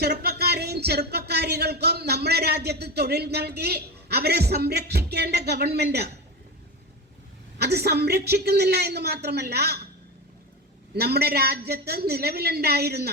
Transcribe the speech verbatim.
ചെറുപ്പക്കാരെയും ചെറുപ്പക്കാരികൾക്കും നമ്മുടെ രാജ്യത്ത് തൊഴിൽ നൽകി അവരെ സംരക്ഷിക്കേണ്ട ഗവൺമെന്റ് അത് സംരക്ഷിക്കുന്നില്ല എന്ന് മാത്രമല്ല, നമ്മുടെ രാജ്യത്ത് നിലവിലുണ്ടായിരുന്ന